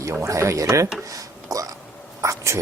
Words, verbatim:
이용을 하여 얘를 꽉 조여